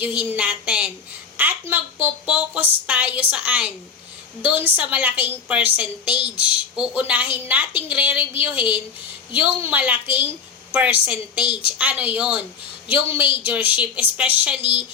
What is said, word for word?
yuhin natin. At magpo-focus tayo saan? Doon sa malaking percentage. Uunahin nating re-reviewin yung malaking percentage. Ano yon? Yung major ship, especially